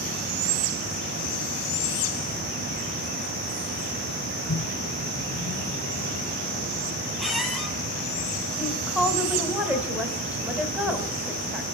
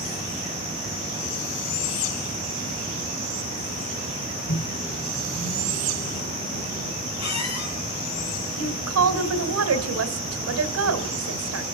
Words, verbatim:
You called over the water to us to let her go, said Sparkly.